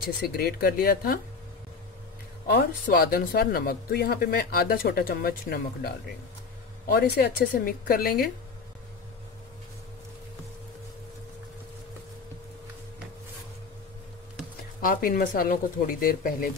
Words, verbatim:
अच्छे से ग्रेट कर लिया था। और स्वाद अनुसार नमक, तो यहाँ पे मैं आधा छोटा चम्मच नमक डाल रही हूँ और इसे अच्छे से मिक्स कर लेंगे। आप इन मसालों को थोड़ी देर पहले